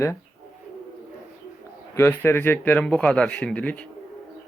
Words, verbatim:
Göstereceklerim bu kadar şimdilik.